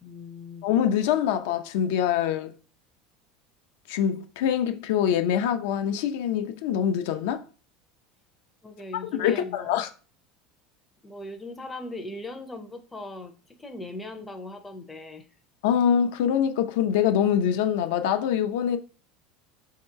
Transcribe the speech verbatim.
음. 너무 늦었나 봐. 준비할 준 비행기표 예매하고 하는 시기니 좀 너무 늦었나? 그러게 사람들 왜 이렇게 요즘에 빨라? 뭐 요즘 사람들 일 년 전부터 티켓 예매한다고 하던데. 아 그러니까 그 내가 너무 늦었나 봐. 나도 요번에